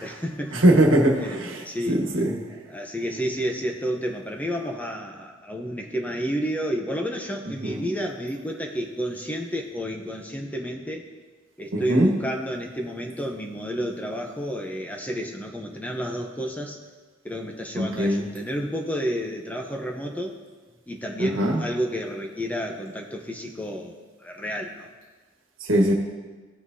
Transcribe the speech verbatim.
sí. Sí, sí. Así que sí, sí, sí, es todo un tema. Para mí vamos a, a un esquema híbrido y por lo menos yo en uh-huh. mi vida me di cuenta que consciente o inconscientemente estoy uh-huh. buscando en este momento en mi modelo de trabajo eh, hacer eso, ¿no? Como tener las dos cosas, creo que me está llevando okay. a eso. Tener un poco de, de trabajo remoto y también uh-huh. algo que requiera contacto físico real, ¿no? Sí, sí.